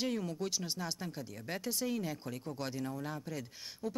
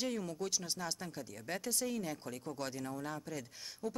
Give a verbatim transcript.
mogućnost nastanka dijabetesa i nekoliko godina unapred.